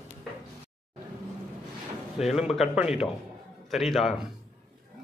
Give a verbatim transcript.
இந்த எலும்பு கட் பண்ணிட்டோம், தெரியுதா?